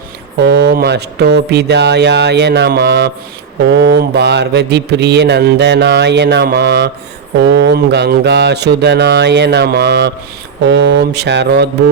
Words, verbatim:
ओम अष्टोपिदायाय नमः। ओम पार्वतीप्रियनंदनाय नमः। ओम गंगासुदनाय नमः। ओम शरोद्भू